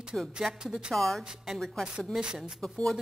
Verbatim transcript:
to object to the charge and request submissions before the